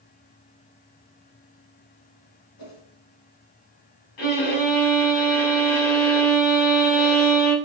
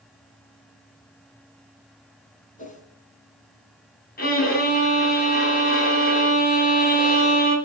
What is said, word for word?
(no speech)